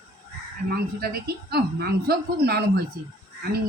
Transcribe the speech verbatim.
আর মাংসটা দেখি, ও মাংস খুব নরম হয়েছে। আমি